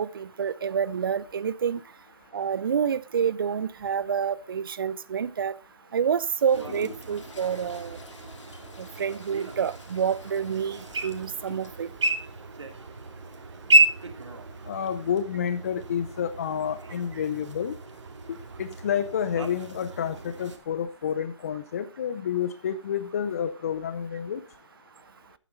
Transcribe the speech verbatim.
People ever learn anything uh, new if they don't have a patience mentor. I was so grateful for uh, a friend who ta- walked me through some of it. Say, good girl. A good mentor is uh, invaluable. It's like uh, having a translator for a foreign concept. Do you stick with the uh, programming language?